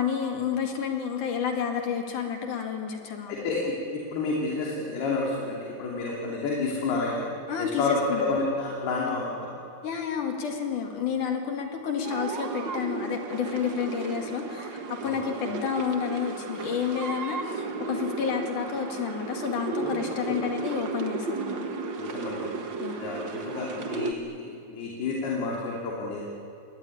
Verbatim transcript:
Money ఇన్వెస్ట్‌మెంట్‌ని ఇంకా ఎలా gather చేయొచ్చు అన్నట్టుగా ఆలోచించొచ్చనమాట. అయితే ఇప్పుడు మీ బిజినెస్ ఎలా నడుస్తుందండి? ఇప్పుడు మీరు ఒక నిర్ణయం తీసుకున్నారా ఏమైనా? ఆ! ఈ స్టార్ట్ తీసేసుకున్నా. పెట్టాలని ప్లాన్ ప్లాన్ ఉందా? యాహ్! యాహ్! వచ్చేసింది. నేను అనుకున్నట్టు కొన్ని స్టాల్స్‌లో పెట్టాను. అదే డిఫరెంట్ డిఫరెంట్ ఏరియాస్‌లో. అప్పుడు నాకీ పెద్ద అమౌంట్ అనేది వచ్చింది. ఏం లేదన్నా ఒక యాభై లక్షలు దాకా వచ్చిందనమాట. సో, దాంతో ఒక రెస్టారెంట్ అనేది ఓపెన్ చేశాను. చెప్పండి. యాహ్! నిజంగా మీ మీ జీవితాన్ని మార్చినట్టు ఒక ని